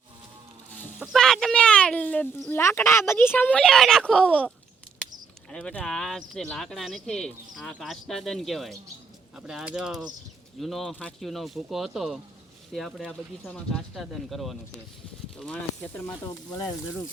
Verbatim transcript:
પપ્પા તમે આ લાકડા બગીચામાં લેવા રાખો હો. અરે બેટા આ છે લાકડા નથી, આ કાષ્ટાદન કહેવાય. આપણે આ જો જૂનો હાથીનો ભૂકો હતો તે આપણે આ બગીચામાં કાષ્ટાદન કરવાનું છે. તો માણસ ખેતરમાં તો ભલે જરૂર